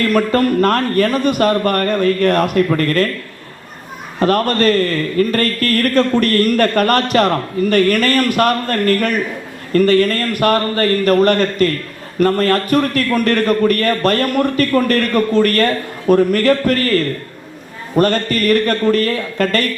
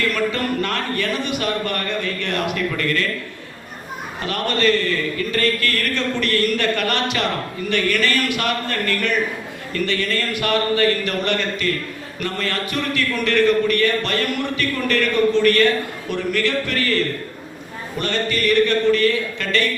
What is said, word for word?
மட்டும் நான் எனது சார்பாக வைக்க ஆசைப்படுகிறேன். அதாவது இன்றைக்கு இருக்கக்கூடிய இந்த கலாச்சாரம், இந்த இணையம் சார்ந்த நிகழ் இந்த இணையம் சார்ந்த இந்த உலகத்தில் நம்மை அச்சுறுத்தி கொண்டிருக்கக்கூடிய, பயமுறுத்தி கொண்டிருக்கக்கூடிய ஒரு மிகப்பெரிய உலகத்தில் இருக்கக்கூடிய கடை